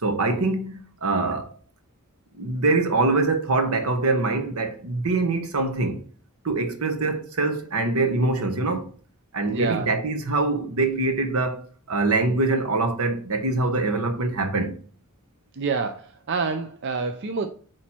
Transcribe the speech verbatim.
So I think uh, there is always a thought back of their mind that they need something to express themselves and their emotions, you know, and maybe Yeah. that is how they created the uh, language and all of that. That is how the development happened. Yeah, and uh, few more.